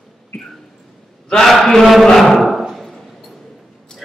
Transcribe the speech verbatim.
Zakirullah